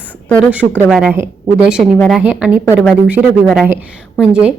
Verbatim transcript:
तर शुक्रवार आहे, उद्या शनिवार आहे आणि परवा दिवशी रविवार आहे. म्हणजे